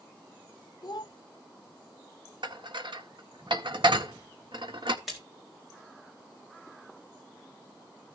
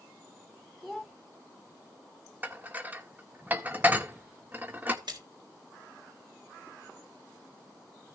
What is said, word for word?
Yeah.